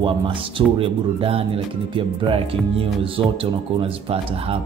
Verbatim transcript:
wa mastori ya burudani, lakini pia breaking news zote unakuwa unazipata hapa.